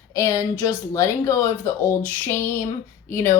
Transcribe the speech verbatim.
and just letting go of the old shame, you know,